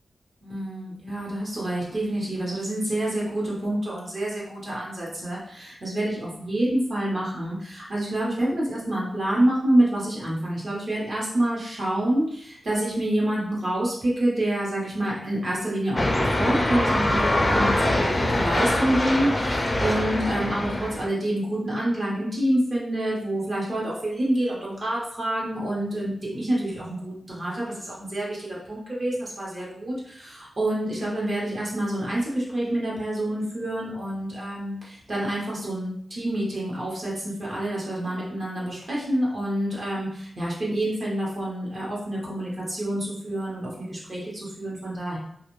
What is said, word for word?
Mhm. Ja, da hast du recht, definitiv. Also, das sind sehr, sehr gute Punkte und sehr, sehr gute Ansätze. Das werde ich auf jeden Fall machen. Also, ich glaube, ich werde mir jetzt erst mal 'n Plan machen, mit was ich anfange. Ich glaube, ich werde erst mal schauen, dass ich mir jemanden rauspicke, der, sage ich mal, in erster Linie auch performt, gute Leistung bringt und, ähm, aber trotz alledem guten Anklang im Team findet, wo vielleicht Leute auch viel hingehen und um Rat fragen und, ähm, dem ich natürlich auch 'n guten Draht habe. Das ist auch 'n sehr wichtiger Punkt gewesen. Das war sehr gut. Und ich glaube, dann werde ich erst mal so 'n Einzelgespräch mit der Person führen und, ähm, dann einfach so 'n Teammeeting aufsetzen für alle, dass wir das mal miteinander besprechen. Und, ähm, ja, ich bin eh 'n Fan davon, äh, offene Kommunikation zu führen und offene Gespräche zu führen, von daher